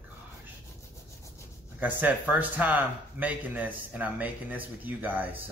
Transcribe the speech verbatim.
Gosh. Like I said, first time making this, and I'm making this with you guys. So